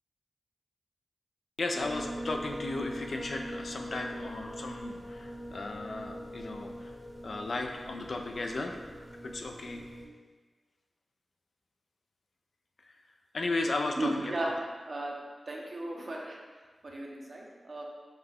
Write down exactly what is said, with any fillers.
Yes, I was talking to you. If you can shed uh, some type or some, uh, you know, uh, light on the topic as well, if it's okay. Anyways, I was talking about. Yeah, uh, thank you for for your insight. Uh,